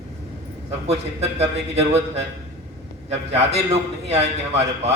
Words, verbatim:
सबको चिंतन करने की जरूरत है। जब ज्यादा लोग नहीं आएंगे हमारे पास